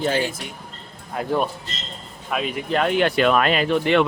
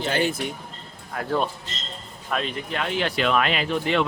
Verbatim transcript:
આવી છે આ જો આવી જગ્યા આવી ગયા છે અહીંયા જો દેવ